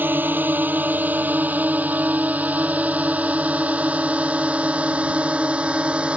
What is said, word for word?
(no speech)